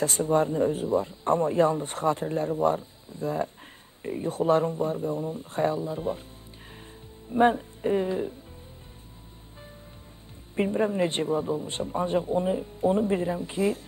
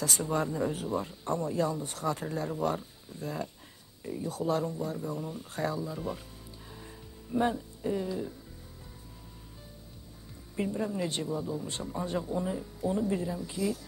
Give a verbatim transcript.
nəfəsi var, nə özü var. Amma yalnız xatirələri var və yuxularım var və onun xəyalları var. Mən e, bilmirəm necə evlad olmuşam, ancaq onu, onu bilirəm ki,